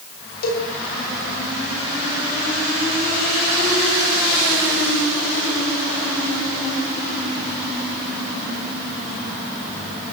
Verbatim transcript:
(no speech)